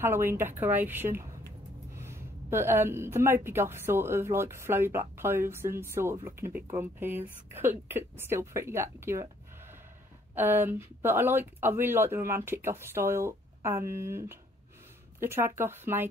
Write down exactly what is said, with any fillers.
Halloween decoration. But um, the Mopey Goth sort of like flowy black clothes and sort of looking a bit grumpy is still pretty accurate. Um, but I like, I really like the romantic goth style, and the trad goth make